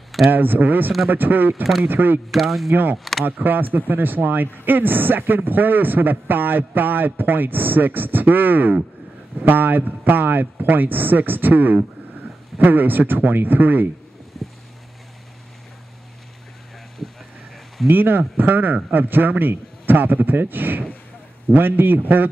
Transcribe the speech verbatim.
as racer number twenty-three, Gagnon, across the finish line in second place with a five five point six two. five five point six two for racer twenty-three. Nina Perner of Germany, top of the pitch. Wendy Holt